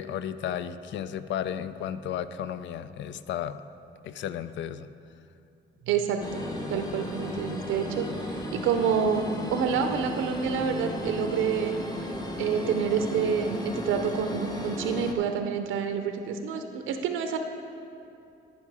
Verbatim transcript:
Ahorita hay quien se pare en cuanto a economía. Está excelente eso. Exacto, tal cual como tú dices, de hecho. Y como, ojalá, ojalá Colombia, la verdad, que logre eh, tener este, este trato con, con China y pueda también entrar en el BRICS. No, es, es que no es